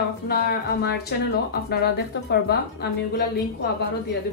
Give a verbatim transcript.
আপনার আমার চ্যানেলও আপনারা দেখতে পারবা আমি এগুলা লিংকও আবারও দিয়ে দেব